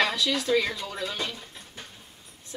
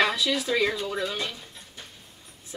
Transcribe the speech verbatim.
Yeah, she's three years older than me.